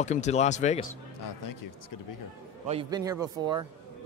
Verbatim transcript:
Welcome to Las Vegas. Uh, thank you. It's good to be here. Well, you've been here before.